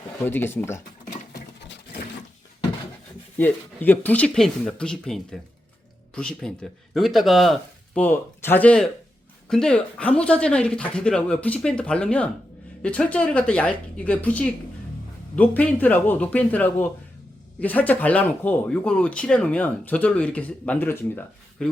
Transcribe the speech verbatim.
보여드리겠습니다. 예, 이게 부식 페인트입니다. 부식 페인트. 부식 페인트. 여기다가 뭐 자재, 근데 아무 자재나 이렇게 다 되더라고요. 부식 페인트 바르면 철제를 갖다 얇, 이게 부식 녹 페인트라고 녹 페인트라고 이게 살짝 발라놓고 이거로 칠해놓으면 저절로 이렇게 만들어집니다. 그리고